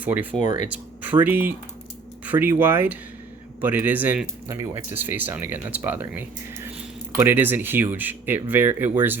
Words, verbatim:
forty-four, it's pretty, pretty wide, but it isn't, let me wipe this face down again, that's bothering me. But it isn't huge. It, ver it wears